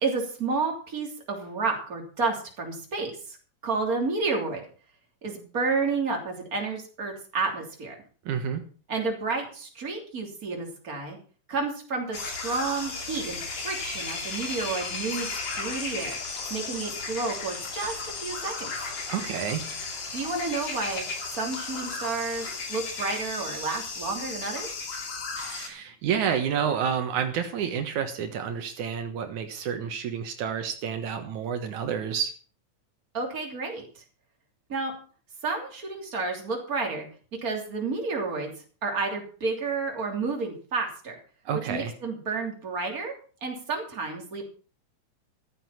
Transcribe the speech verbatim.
is a small piece of rock or dust from space called a meteoroid is burning up as it enters Earth's atmosphere. Mm-hmm. And a bright streak you see in the sky comes from the strong heat and friction as the meteoroid moves through the air, making it glow for just a few seconds. Okay. Do you want to know why some shooting stars look brighter or last longer than others? Yeah, you know, um, I'm definitely interested to understand what makes certain shooting stars stand out more than others. Okay, great. Now, some shooting stars look brighter because the meteoroids are either bigger or moving faster, which makes Okay. them burn brighter and sometimes leave